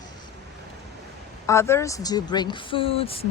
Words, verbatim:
Others do bring foods,